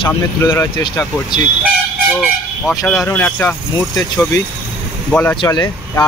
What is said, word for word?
সামনে তুলে ধরার চেষ্টা করছি। তো অসাধারণ একটা মুহূর্তের ছবি বলা চলে।